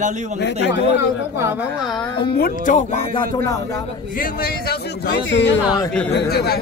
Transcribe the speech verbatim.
giao lưu bằng cái tình thôi. Ông muốn cho quả ra chỗ nào ra. Riêng với giáo sư Quý thì rồi.